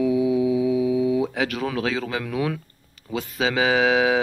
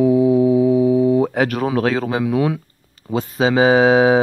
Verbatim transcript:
أجر غير ممنون والسماء